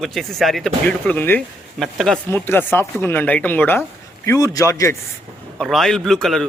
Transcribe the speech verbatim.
వచ్చేసి శారీ అయితే బ్యూటిఫుల్గా ఉంది, మెత్తగా స్మూత్గా సాఫ్ట్గా ఉందండి. ఐటమ్ కూడా pure georgettes, royal blue colour,